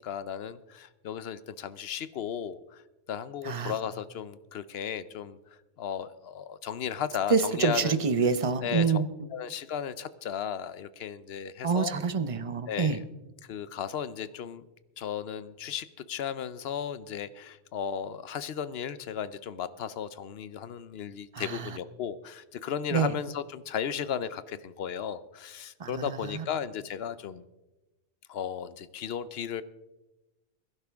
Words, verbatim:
그러니까 나는 여기서 일단 잠시 쉬고 일단 한국으로 아. 돌아가서 좀 그렇게 좀 어 어 '정리를 하자. 스트레스를 좀 정리하는' 줄이기 위해서. 네 음. '정리하는 시간을 찾자.' 이렇게 인제 어 해서 잘하셨네요. 예 예. 그 가서 인제 좀 저는 휴식도 취하면서 인제 어 하시던 일 제가 인제 좀 맡아서 정리하는 일이 아. 대부분이었고 이제 그런 일을 네. 하면서 좀 자유 시간을 갖게 된 거예요. 그러다 아. 보니까 인제 제가 좀 어 인제 뒤돌 뒤를